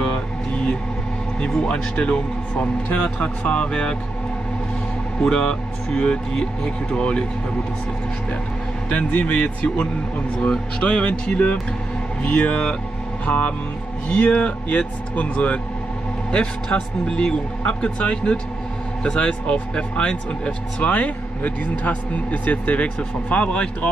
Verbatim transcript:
die Niveaueinstellung vom TerraTrak-Fahrwerk oder für die Heckhydraulik. Na gut, das ist jetzt gesperrt. Dann sehen wir jetzt hier unten unsere Steuerventile. Wir haben hier jetzt unsere F-Tastenbelegung abgezeichnet. Das heißt auf F eins und F zwei, ne, diesen Tasten ist jetzt der Wechsel vom Fahrbereich drauf.